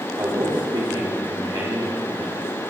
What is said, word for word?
Also wir kriegen Ende.